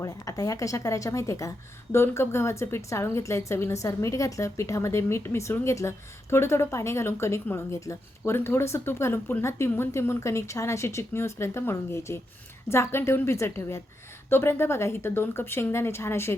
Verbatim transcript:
पोळ्या. आता ह्या कशा करायच्या माहिती आहे का? दोन कप गव्हाचं पीठ चाळून घेतलं आहे, चवीनुसार मीठ घातलं, पिठामध्ये मीठ मिसळून घेतलं, थोडं थोडं पाणी घालून कणिक मळून घेतलं, वरून थोडंसं तूप घालून पुन्हा तिंबून तिंबून कणिक छान अशी चिकनी होईपर्यंत मळून घ्यायची. झाकण ठेवून भिजत ठेवूयात. तोपर्यंत बघा इथं दोन कप शेंगदाणे छान असे